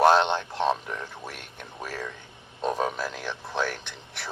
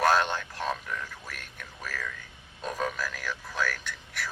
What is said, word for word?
While I pondered, weak and weary, over many a quaint and